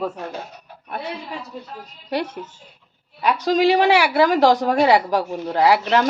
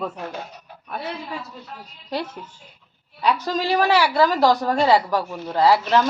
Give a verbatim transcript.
পেয়েছিস? একশো মিলি মানে এক গ্রামে দশ ভাগের এক ভাগ বন্ধুরা। এক গ্রামে